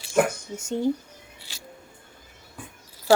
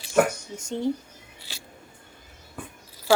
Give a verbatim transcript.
You see?